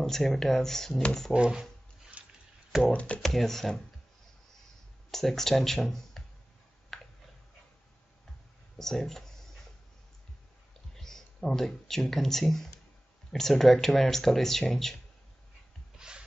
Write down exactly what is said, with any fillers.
I'll save it as new four dot A S M. It's the extension. Save. Now that you can see it's a directive and its color is changed.